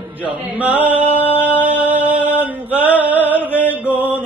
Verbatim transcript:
من غرق گناه